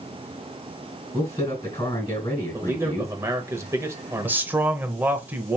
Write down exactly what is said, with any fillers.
We'll fit up the car and get ready to the leader you. of America's biggest army. A strong and lofty